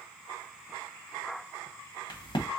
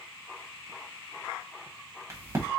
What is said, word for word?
(no speech)